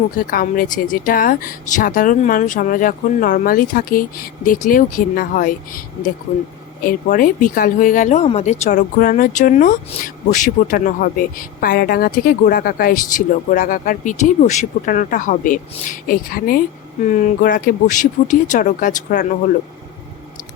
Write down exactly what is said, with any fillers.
মুখে কামড়েছে, যেটা সাধারণ মানুষ আমরা যখন নর্মালি থাকি দেখলেও ঘেন্না হয়। দেখুন, এরপরে বিকাল হয়ে গেল, আমাদের চড়ক ঘোরানোর জন্য বড়শি ফোটানো হবে। পায়রাডাঙ্গা থেকে গোড়া কাকা এসেছিল, গোড়া কাকার পিঠেই বড়শি ফোটানোটা হবে। এখানে গোড়াকে বড়শি ফুটিয়ে চড়ক গাছ ঘোরানো হলো।